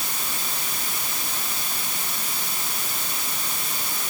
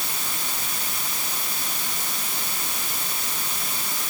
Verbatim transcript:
(no speech)